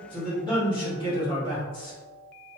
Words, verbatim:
so that none should get at our backs.